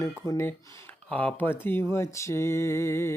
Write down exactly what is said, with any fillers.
అనుకునే ఆపతి వచ్చే